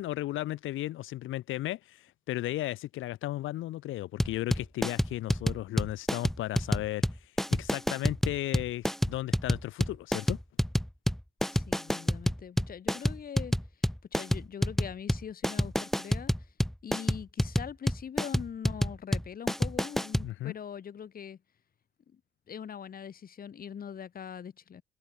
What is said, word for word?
o regularmente bien o simplemente me, pero de ahí a decir que la gastamos más no, no creo, porque yo creo que este viaje nosotros lo necesitamos para saber exactamente dónde está nuestro futuro, ¿cierto? Sí, obviamente. Pucha, yo creo que pucha, yo, yo creo que a mí sí o sí me va a gustar Corea, y quizá al principio nos repela un poco, uh-huh. pero yo creo que es una buena decisión irnos de acá de Chile.